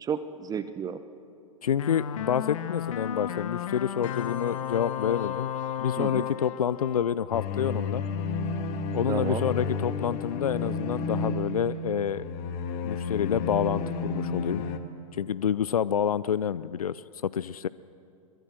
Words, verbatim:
Çok zevkli o. Çünkü bahsetmesin en başta. Müşteri sordu, bunu cevap veremedim. Bir sonraki toplantım da benim haftaya onunla. Onunla tamam. Bir sonraki toplantımda en azından daha böyle e, müşteriyle bağlantı kurmuş olayım. Çünkü duygusal bağlantı önemli, biliyorsun. Satış işte.